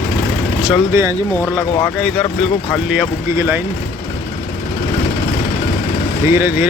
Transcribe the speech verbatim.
चलते हैं जी मोहर लगवा के। इधर बिल्कुल खाली है बुग्गी की लाइन। धीरे धीरे